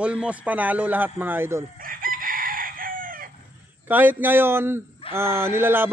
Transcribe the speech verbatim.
Almost panalo lahat mga idol. Kahit ngayon uh, nilalaban